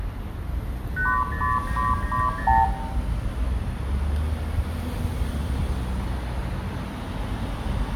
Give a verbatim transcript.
(no speech)